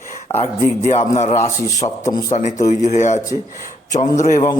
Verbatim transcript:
একদিক দিয়ে আপনার রাশির সপ্তম স্থানে তৈরি হয়ে আছে চন্দ্র এবং